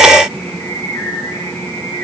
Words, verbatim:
(no speech)